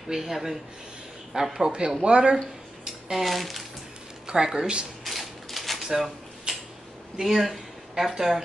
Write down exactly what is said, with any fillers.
We have our propane water and crackers. So then after